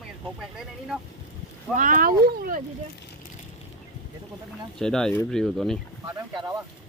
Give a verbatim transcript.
ว้าวเลยทีเดียวใช้ได้อยู่ริวตัวนี้